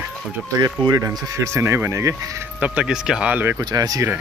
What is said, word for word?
और जब तक ये पूरी ढंग से फिर से नहीं बनेगी तब तक इसके हाल वे कुछ ऐसे ही रहे।